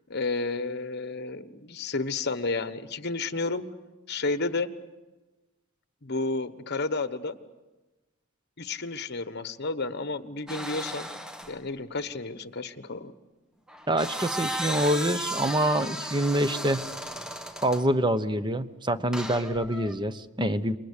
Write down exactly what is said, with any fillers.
Ee, Sırbistan'da yani. İki gün düşünüyorum. Şeyde de bu Karadağ'da da üç gün düşünüyorum aslında ben, ama bir gün diyorsan yani ne bileyim, kaç gün diyorsun, kaç gün kalalım? Ya açıkçası iki gün olabilir ama iki günde işte fazla biraz geliyor. Zaten bir Belgrad'ı gezeceğiz. Ee, bir